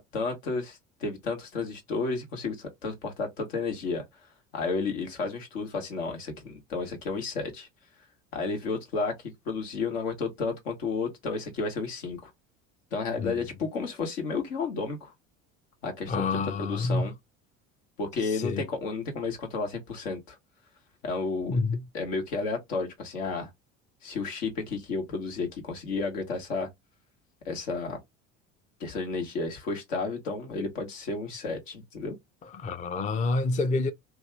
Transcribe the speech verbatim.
tantos, teve tantos transistores e conseguiu tra- transportar tanta energia. Aí ele- eles fazem um estudo, falam assim, não, isso aqui, então esse aqui é um i sete. Aí ele vê outro lá que produziu, não aguentou tanto quanto o outro, então esse aqui vai ser um i cinco. Então, na realidade, é tipo Hum. como se fosse meio que randômico a questão de tanta Ah, produção, porque não tem sei. como, não tem como eles controlar cem por cento. É, o, Hum. é meio que aleatório, tipo assim, ah, se o chip aqui que eu produzi aqui conseguir aguentar essa, essa questão de energia, se for estável, então ele pode ser um i sete, entendeu? Ah, não sabia disso.